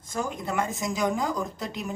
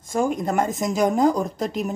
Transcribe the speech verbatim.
so இந்த மாதிரி செஞ்சோன்னா ஒரு தேர்ட்டி மினிட்ஸ்